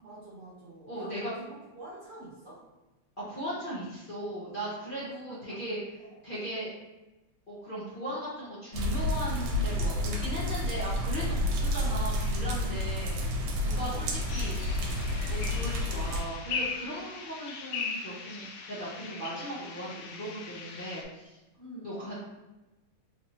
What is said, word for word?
맞아, 맞아. 어, 야, 너 내가, 그거 보안창 있어? 아, 보안창 있어. 나 그래도 되게, 어. 되게, 어, 그런 보안 같은 거 중요한 데로 막 보긴 했는데, 아, 그래도 무섭잖아. 비밀한데. 누가 솔직히, 뭐, 그러지 마. 그래, 그런 거는 좀 그렇긴 해. 내가 그래도 마지막으로 너한테 물어볼 게 있는데, 너 음. 가,